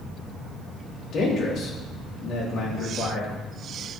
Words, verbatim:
Dangerous? Ned Land replied.